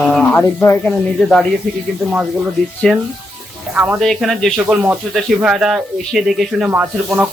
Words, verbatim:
আরিফ ভাই এখানে নিজে দাঁড়িয়ে থেকে কিন্তু মাছগুলো দিচ্ছেন। আমাদের এখানে যে সকল মৎস্য চাষী ভাইরা এসে দেখে শুনে মাছের পোনা